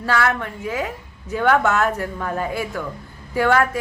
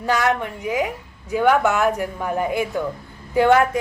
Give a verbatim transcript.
नाळ म्हणजे जेव्हा बाळ जन्माला येतं तेव्हा ते